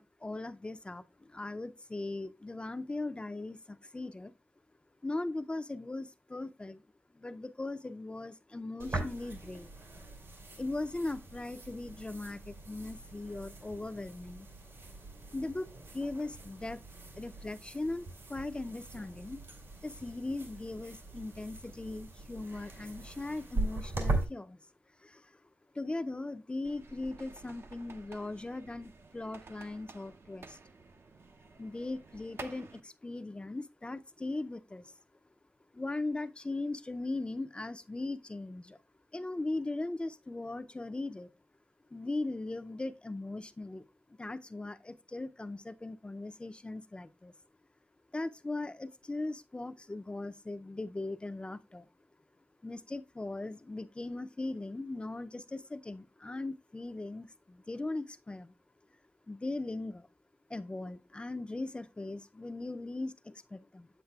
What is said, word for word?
all of this up, I would say The Vampire Diaries succeeded not because it was perfect, but because it was emotionally brave. It wasn't afraid to be dramatic, messy, or overwhelming. The book gave us depth, reflection, and quiet understanding. The series gave us intensity, humor, and shared emotional chaos. Together, they created something larger than plot lines or twists. They created an experience that stayed with us, one that changed meaning as we changed. You know, we didn't just watch or read it, we lived it emotionally. That's why it still comes up in conversations like this. That's why it still sparks gossip, debate, and laughter. Mystic Falls became a feeling, not just a sitting, and feelings they don't expire. They linger, evolve, and resurface when you least expect them.